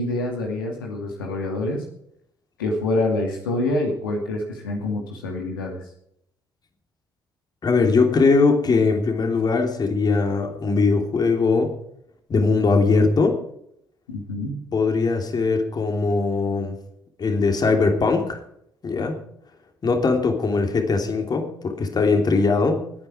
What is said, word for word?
ideas darías a los desarrolladores que fuera la historia y cuál crees que serían como tus habilidades? A ver, yo creo que en primer lugar sería un videojuego de mundo abierto. Ujú. Podría ser como el de Cyberpunk, ¿ya? No tanto como el G T A cinco, porque está bien trillado,